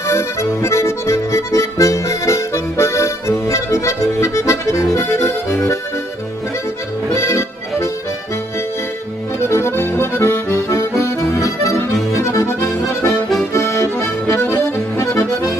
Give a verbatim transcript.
(no speech)